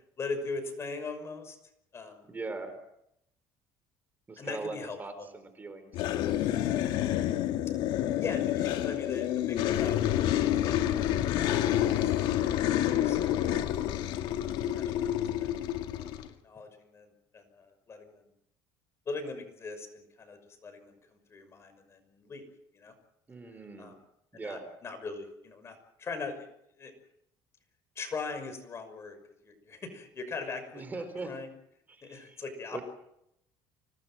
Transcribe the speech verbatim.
let it do its thing almost. Um, yeah. Just kind of let the thoughts and the feelings. Yeah, that'd be the, the big thing. Acknowledging them and uh, letting them, letting them exist, and kind of just letting them come through your mind and then leave. You know. Mm, um, yeah. Not, not really. You know, not trying not. It, trying is the wrong word because you're, you're you're kind of actively trying. It's like the opposite.